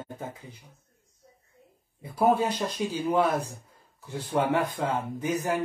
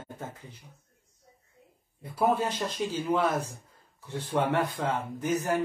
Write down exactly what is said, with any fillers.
attaque les gens. Et quand on vient chercher des noises, que ce soit ma femme, des amis,